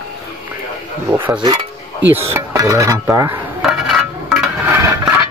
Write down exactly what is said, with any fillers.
Vou fazer isso, vou levantar.